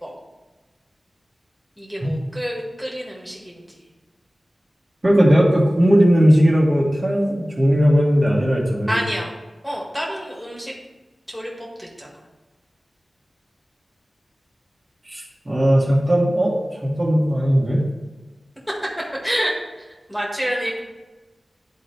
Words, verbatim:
뭐 이게 뭐 끓, 끓인 음식인지. 그러니까 내가 아까 국물 있는 음식이라고 탕 종류라고 했는데 아니라 했잖아요. 아니야. 어, 다른 음식 조리법도 있잖아. 아, 잠깐, 어? 잠깐 아닌데? 맞추려니